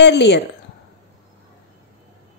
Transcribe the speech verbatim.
earlier.